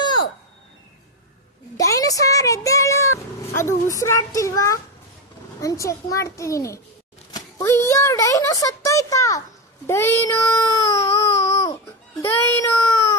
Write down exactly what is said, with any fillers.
Dinosaur ಎದ್ದೇಳು. ಅದು ಉಸಿರಾಡ್ತಿಲ್ವಾ? ನಾನು ಚೆಕ್ ಮಾಡ್ತಿದ್ದೀನಿ. ಅಯ್ಯೋ, ಡೈನೋ ಸತ್ತೋಯ್ತಾ? Dino dino